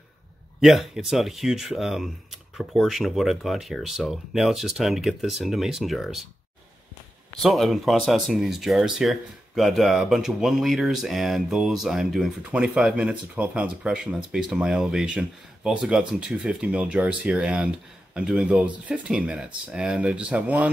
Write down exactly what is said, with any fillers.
yeah, it's not a huge um, proportion of what I've got here. So now it's just time to get this into mason jars. So I've been processing these jars here. Got uh, a bunch of one liters, and those I'm doing for twenty-five minutes at twelve pounds of pressure, and that's based on my elevation. I've also got some two hundred fifty mil jars here, and I'm doing those at fifteen minutes. And I just have one